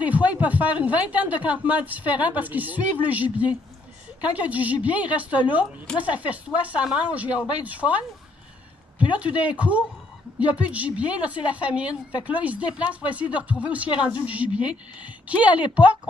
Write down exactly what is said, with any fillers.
Des fois, ils peuvent faire une vingtaine de campements différents parce qu'ils suivent le gibier. Quand il y a du gibier, ils restent là. Là, ça festoie, ça mange, ils ont bien du fun. Puis là, tout d'un coup, il n'y a plus de gibier. Là, c'est la famine. Fait que là, ils se déplacent pour essayer de retrouver où est rendu le gibier, qui, à l'époque,